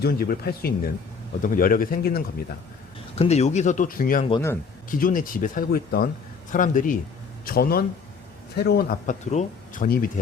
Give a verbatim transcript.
기존 집을 팔 수 있는 어떤 여력이 생기는 겁니다. 근데 여기서 또 중요한 거는 기존의 집에 살고 있던 사람들이 전원 새로운 아파트로 전입이 돼요.